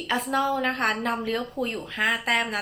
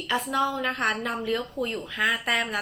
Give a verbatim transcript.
อาร์เซนอลนะคะนำลิเวอร์พูลอยู่ห้าแต้มนะ